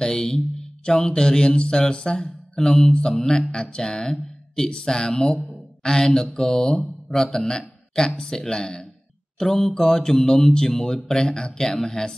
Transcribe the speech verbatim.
tây trong tờ riêng sơ sát nông sầm nạ à chá tị xà mốc ai nô cố rô tần nạ cạ sẽ là trung có chùm nôm chỉ mùi pre a kẹ mà hà